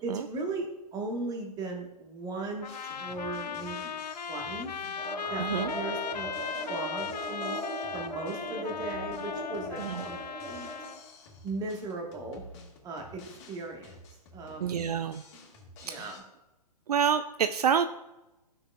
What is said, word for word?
It's Mhm. really only been once or maybe twice that my ears felt clogged for most for most of the day, which was a Mhm. complete miserable, uh, experience, um Yeah. Yeah. Well, it sound